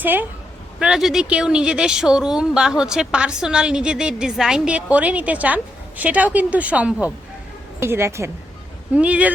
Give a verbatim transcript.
আপনারা যদি কেউ নিজেদের শোরুম বা হচ্ছে পার্সোনাল নিজেদের ডিজাইন দিয়ে করে নিতে চান সেটাও কিন্তু সম্ভব। এই যে দেখেন নিজেদের